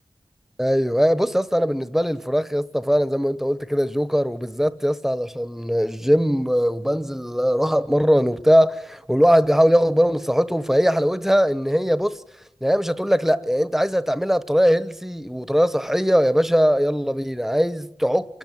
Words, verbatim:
ايوه. ايه بص يا اسطى، انا بالنسبه لي الفراخ يا اسطى فعلا زي ما انت قلت كده الجوكر، وبالذات يا اسطى علشان الجيم وبنزل اروح اتمرن وبتاع، والواحد بيحاول ياخد باله من صحته. فهي حلاوتها ان هي بص، يعني هي مش هتقول لك لا، يعني انت عايزها تعملها بطريقه هيلسي وطريقه صحيه يا باشا، يلا بينا. عايز تعك